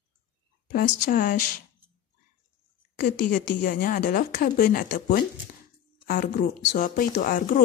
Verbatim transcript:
plus charge. Ketiga-tiganya adalah carbon ataupun R group. So, apa itu R group?